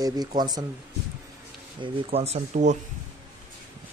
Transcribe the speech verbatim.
A B constant A B constant two